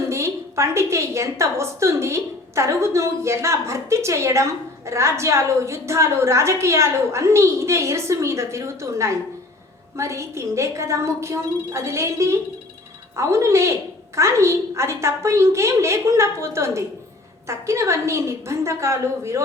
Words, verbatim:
పండితే ఎంత వస్తుంది, తరుగును ఎలా భర్తీ చేయడం, రాజ్యాలు, యుద్ధాలు, రాజకీయాలు అన్నీ ఇదే ఇరుసు మీద తిరుగుతున్నాయి. మరి తిండే కదా ముఖ్యం, అది లేండి. అవునులే, కానీ అది తప్ప ఇంకేం లేకుండా పోతోంది. తక్కినవన్నీ నిర్బంధకాలు, విరో